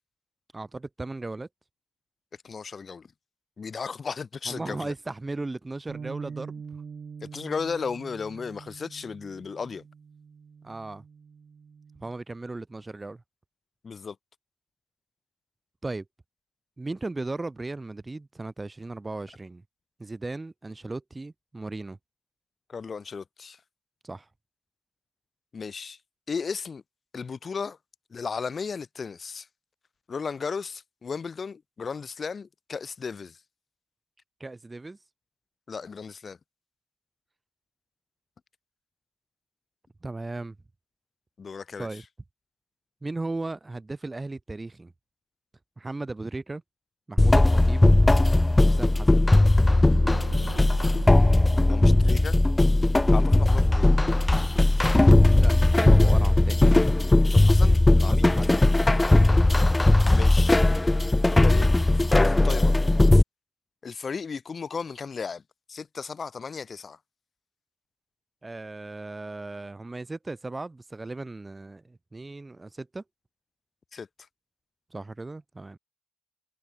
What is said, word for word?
اعترض تمن جولات. اتناشر جولة بيدعكوا بعض اتناشر هما جولة. هيستحملوا ال اتناشر جولة ضرب؟ اتناشر جولة ده لو م... لو م... ما خلصتش بال... بالقضية. اه، فهم بيكملوا ال اتناشر جولة. بالظبط. طيب، مين كان بيدرب ريال مدريد سنة ألفين وأربعة وعشرين؟ زيدان، انشيلوتي، مورينو؟ كارلو انشيلوتي. صح. ماشي، ايه اسم البطولة العالمية للتنس؟ رولان جاروس، ويمبلدون، جراند سلام، كأس ديفيز. كأس ديفيز. لا، جراند سلام. تمام. دورك يا طيب، باشا. مين هو هداف الأهلي التاريخي؟ محمد أبو تريكة، محمود الخطيب، حسام حسن؟ هو مش تريكا؟ اعتقد محمود الخطيب. لا، هو ورا التاني. حسن العميد. حسام حسن. ماشي. طيب، طيب، الفريق بيكون مكون من كام لاعب؟ ستة، سبعة، تمانية، تسعة؟ أه... هما يا ستة يا سبعة، بس غالبا آه، اتنين آه، ستة. ستة. صح كده، تمام.